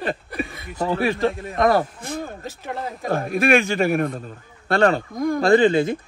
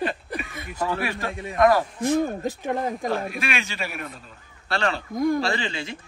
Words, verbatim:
ആണോ? ഇത് കഴിച്ചിട്ട് എങ്ങനെയുണ്ടെന്ന്? നല്ലതാണോ? മധുരമല്ലേ ചേച്ചി?